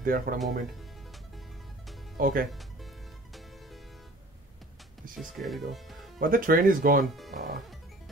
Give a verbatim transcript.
there for a moment. Okay. This is scary though. But the train is gone. Uh,